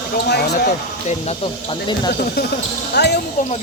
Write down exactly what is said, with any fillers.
Ano na to? ten na to. Pan ten na to. Ayaw mo pa mag